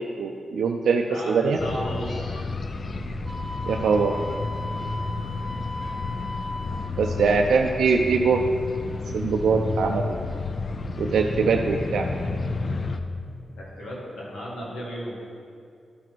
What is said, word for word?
ويوم تاني قصة تانية. يا خبر. بس يعني فاهم في في جهد ست جهد اتعمل وترتيبات وبتاع. ترتيبات ده احنا قعدنا قبلها بيوم.